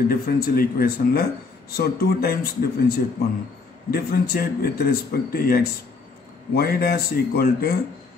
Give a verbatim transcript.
differential equation la. So two times differentiate pannum. Differentiate with respect to x. Y dash equal to